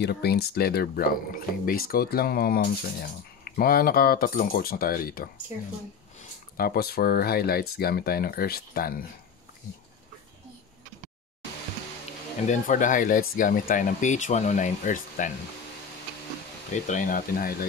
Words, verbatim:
Hero Paints Leather Brown. Okay, base coat lang mga moms. Ayan. Mga nakatatlong coats na tayo rito. Careful. Ayan. Tapos for highlights, gamit tayo ng Earth Tan. Okay. And then for the highlights, gamit tayo ng P H one oh nine Earth Tan. Okay, try natin highlight.